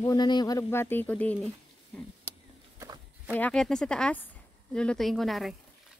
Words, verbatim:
Buna na yung alugbati ko din eh. Ay, akyat na sa taas. Lulutuin ko na rin.